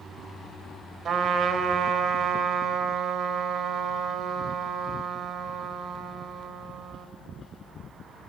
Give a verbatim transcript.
(no speech)